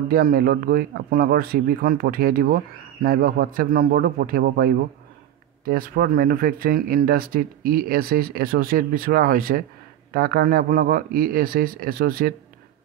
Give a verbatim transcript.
দিয়া মেলত গৈ আপোনালোকৰ সিভিখন পঠিয়াই দিব নাইবা হোৱাটছএপ নম্বৰটো পঠিয়াব পাৰিব তেজপুৰত মেনুফেকচাৰিং ইণ্ডাষ্ট্ৰীত ই এছ এইচ এছ'চিয়েট বিচৰা হৈছে তাৰ কাৰণে আপোনালোকৰ ই এছ এইচ এছ'চিয়েট